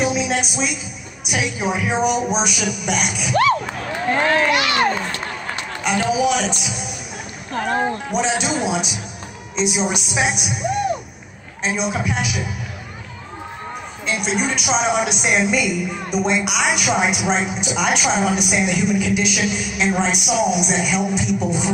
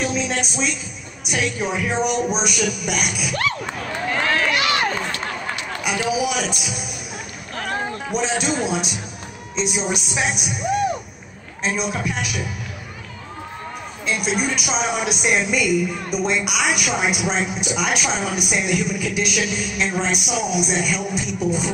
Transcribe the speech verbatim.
me next week, take your hero worship back. Hey. I don't want it. What I do want is your respect and your compassion. And for you to try to understand me the way I try to write, I try to understand the human condition and write songs that help people.